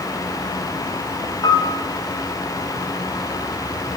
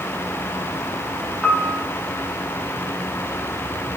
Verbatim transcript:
(no speech)